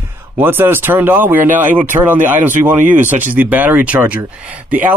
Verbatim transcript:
Once that is turned on, we are now able to turn on the items we want to use, such as the battery charger, the